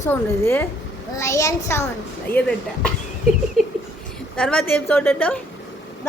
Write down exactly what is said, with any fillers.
sound ఇది lion sound అయ్యేదట తర్వాత ఏం సౌండ్ అంటావు